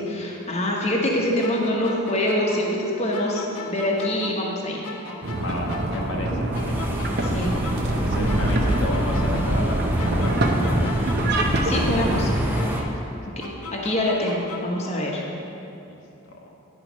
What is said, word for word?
Ah, fíjate que ese tema no lo juego. Si gustas podemos ver aquí y vamos ahí. Bueno, me parece. Sí. Sí, jugamos. Ok, aquí ya la tengo. Vamos a ver.